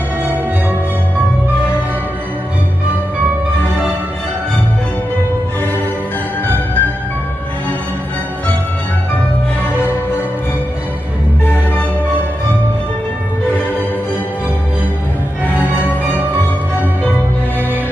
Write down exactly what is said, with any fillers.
(no speech)